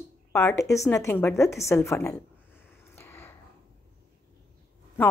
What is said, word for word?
part is nothing but the thistle funnel.